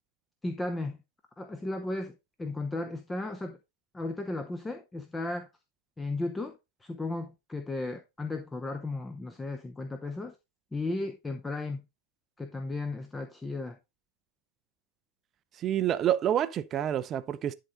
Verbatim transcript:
Titane, a- así la puedes encontrar. Está, o sea, ahorita que la puse, está en YouTube. Supongo que te han de cobrar como, no sé, cincuenta pesos. Y en Prime, que también está chida. Sí, lo, lo, lo voy a checar, o sea, porque es-